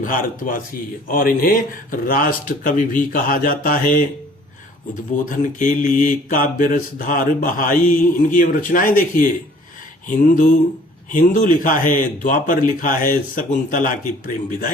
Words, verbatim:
भारतवासी, और इन्हें राष्ट्र कवि भी कहा जाता है। उद्बोधन के लिए काव्य रसधार बहाई, इनकी रचनाएं देखिए। हिंदू हिंदू लिखा है, द्वापर लिखा है, शकुंतला की प्रेम विदाई